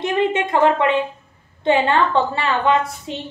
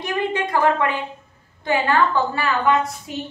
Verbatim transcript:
કેવી રીતે ખબર પડે? તો એના પગના અવાજથી